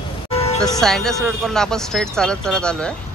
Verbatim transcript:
तर सँडल्स रोडकडून आपण स्ट्रेट चालत चालत आलो आहे.